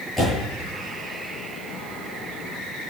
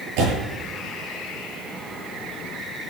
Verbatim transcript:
(no speech)